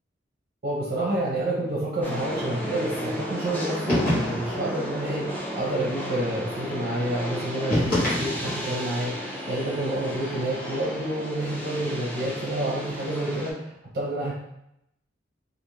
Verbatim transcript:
هو بصراحة يعني أنا كنت بافكّر في حاجة شبه كده، بس أكيد مش هاضمن نفْسي، يعني مش هاقدر إن أنا إيه، أقدر أجيب أسرتي معايا أو مثلًا إن أنا أجيب فلوس كتير معايا، لإن ده كلّه هيبقى مصروف هناك، وبرضه من ناحية برضه الماديات، فأنا لو عملت حاجة زي كده هاضطر إن أنا